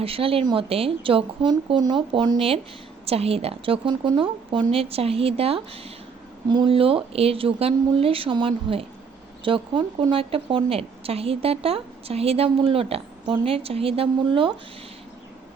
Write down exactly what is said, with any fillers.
মার্শালের মতে যখন কোনো পণ্যের চাহিদা যখন কোনো পণ্যের চাহিদা মূল্য এর যোগান মূল্যের সমান হয়, যখন কোনো একটা পণ্যের চাহিদাটা চাহিদা মূল্যটা পণ্যের চাহিদা মূল্য